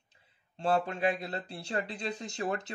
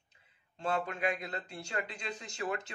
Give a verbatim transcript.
मग आपण काय केलं, तीनशे अठ्ठेचाळीस शेवटचे